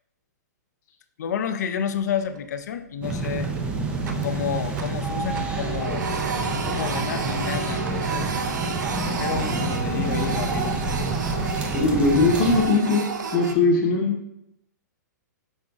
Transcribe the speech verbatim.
Lo bueno es que yo no sé usar esa aplicación y no sé cómo, cómo se usa ni cómo, cómo ordenar ni nada. Pero pedir ahí rápido. Pero pues, ¿no? ¿Cómo? ¿Cómo? ¿No tradicional?